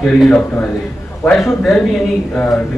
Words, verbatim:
Optimization. Why should there be any uh,